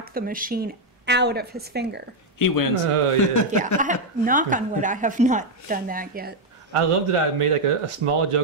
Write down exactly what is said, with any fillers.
knock the machine out of his finger. He wins. Oh, yeah. Yeah, I have, knock on wood, I have not done that yet. I love that I made like a, a small joke